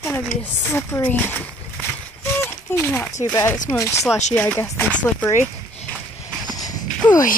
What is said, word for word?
gonna be a slippery, eh, maybe not too bad. It's more slushy, I guess, than slippery. Ooh, yeah.